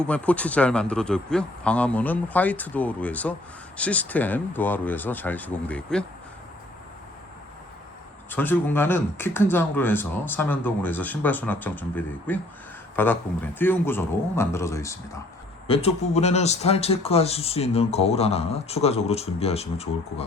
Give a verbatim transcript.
부분에 포치 잘 만들어져 있고요. 방화문은 화이트 도어로 해서 시스템 도어로 해서 잘 시공되어 있고요. 전실 공간은 키 큰 장으로 해서 삼연동으로 해서 신발 수납장 준비되어 있고요. 바닥 부분에 띄움 구조로 만들어져 있습니다. 왼쪽 부분에는 스타일 체크하실 수 있는 거울 하나 추가적으로 준비하시면 좋을 것 같고요.